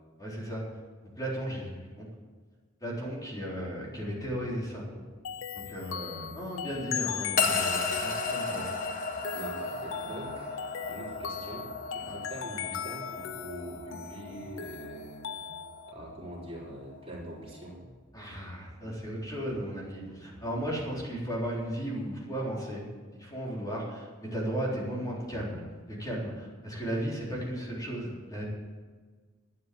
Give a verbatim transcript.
Ouais, c'est ça. Ou Platon, j'ai dit. Bon. Platon qui, euh, qui avait théorisé ça. Donc, euh, non, bien dit. Hein. Bien parfait. Donc, une autre question. Tu préfères une vie simple ou une vie, euh, ah, comment dire, euh, pleine d'ambition? Ah, ça, c'est autre chose, mon ami. Alors, moi, je pense qu'il faut avoir une vie où il faut avancer. Il faut en vouloir. Mais tu as droit à des moments de calme. De calme. Parce que la vie, c'est pas qu'une seule chose. La